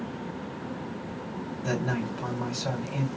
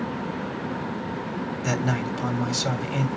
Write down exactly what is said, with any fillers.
That night, upon my side in